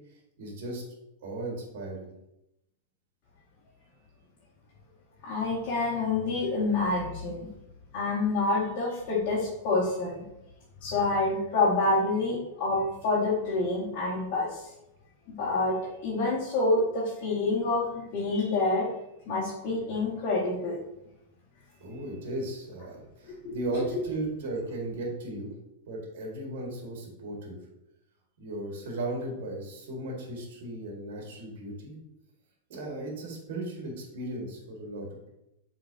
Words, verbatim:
is just awe inspiring. I can only imagine. I'm not the fittest person, so I'd probably opt for the train and bus. But even so, the feeling of being there must be incredible. Oh, it is. Uh, the altitude uh, can get to you, but everyone's so supportive. You're surrounded by so much history and natural beauty. Uh, it's a spiritual experience for a lot of people.